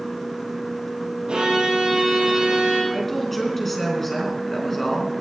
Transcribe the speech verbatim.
I told Joe to send us out, that was all.